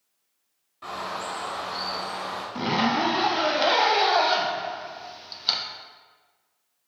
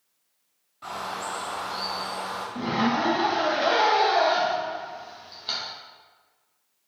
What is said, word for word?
(no speech)